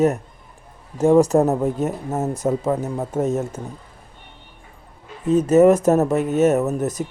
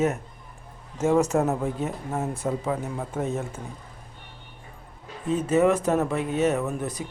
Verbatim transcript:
ದೇವಸ್ಥಾನ ಬಗ್ಗೆ ನಾನು ಸ್ವಲ್ಪ ನಿಮ್ಮ ಹತ್ರ ಹೇಳ್ತೀನಿ. ಈ ದೇವಸ್ಥಾನ ಬಗ್ಗೆ ಒಂದು ಸಿಕ್ಕ